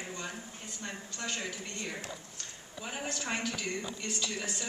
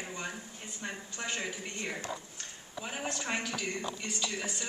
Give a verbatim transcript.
Everyone, it's my pleasure to be here. What I was trying to do is to associate